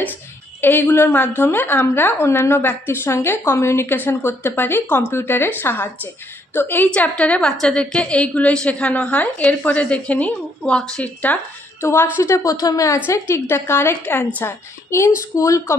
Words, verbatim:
এইগুলোর মাধ্যমে আমরা অন্যান্য ব্যক্তির সঙ্গে কমিউনিকেশন করতে পারি কম্পিউটারের সাহায্যে। তো এই চ্যাপ্টারে বাচ্চাদেরকে এইগুলোই শেখানো হয়। এরপরে দেখে নিই ওয়ার্কশিটটা। তো ওয়ার্কশিটে প্রথমে আছে tick the correct answer in school